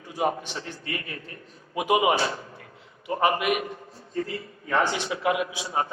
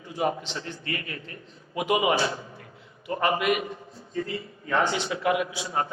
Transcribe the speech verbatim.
तो जो आपके सदिश दिए गए थे वो दोनों अलग होते हैं। तो अब यदि यहाँ से इस प्रकार का क्वेश्चन आता